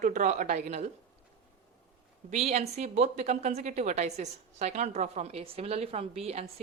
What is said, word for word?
to draw a diagonal. B and C both become consecutive vertices, so I cannot draw from A. Similarly from B and C